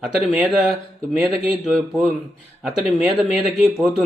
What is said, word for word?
అతని మీద మీదకి పో అతని మీద మీదకి పోతుంది.